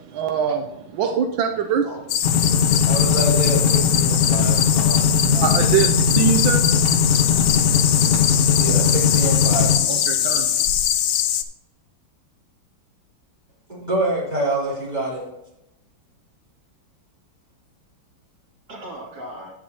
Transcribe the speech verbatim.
Uh, what what chapter verse? Uh, Isaiah sixteen, you said? Yeah, sixteen and five. Okay, turn. Go ahead, Kyle, if you got it. Oh, God.